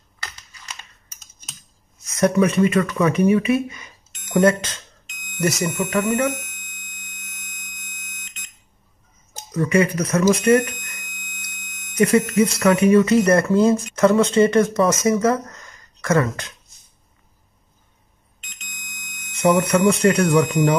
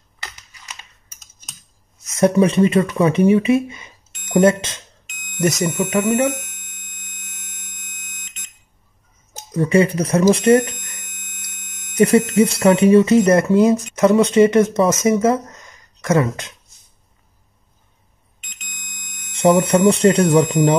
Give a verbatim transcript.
Set multimeter to continuity. Connect this input terminal. Rotate the thermostat. If it gives continuity, that means thermostat is passing the current. So our thermostat is working now.